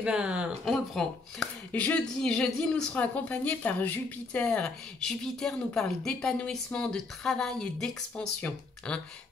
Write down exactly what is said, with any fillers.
Ben, on le prend. Jeudi, jeudi, nous serons accompagnés par Jupiter. Jupiter nous parle d'épanouissement, de travail et d'expansion. Hein.